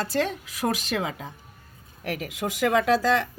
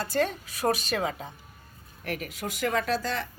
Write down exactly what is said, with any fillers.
আছে সর্ষে বাটা, এই যে সর্ষে বাটাটা